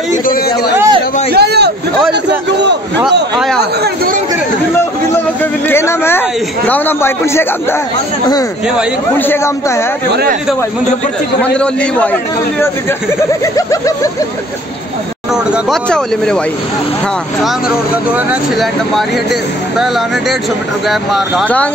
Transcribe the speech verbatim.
आया क्या नाम है? राम नाम भाई कुछ काम था कुछ काम था है मंदरौली भाई अच्छा बोले मेरे भाई। हाँ सांग रोड का दो है ना सिलेंडर मारी है पहला ने डेढ़ सौ मीटर गैप मार